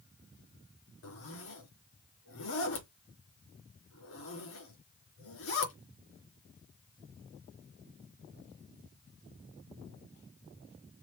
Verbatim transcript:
(no speech)